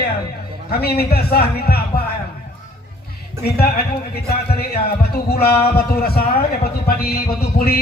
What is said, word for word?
Kami minta sah, minta apa ya? Minta anu kita tadi ya batu gula, batu rasa, ya batu padi, batu puli.